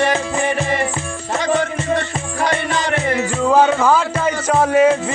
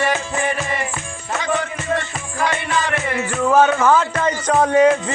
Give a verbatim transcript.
জোয়ার ভাটায় চলে